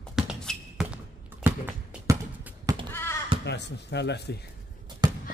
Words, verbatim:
Nice, now lefty.